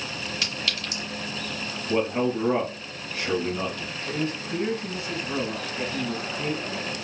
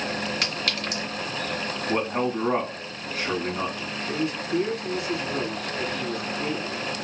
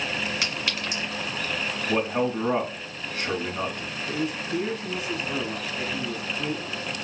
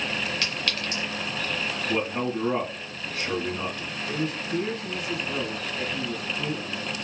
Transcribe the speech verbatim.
What held her up? Surely nothing. It was clear to Missus Rose that he was waiting.